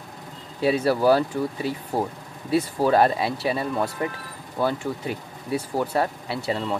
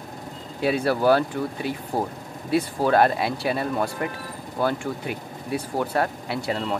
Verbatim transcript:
Here is a one, two, three, four. These four are N channel MOSFET. one, two, three. These four are N channel MOSFET.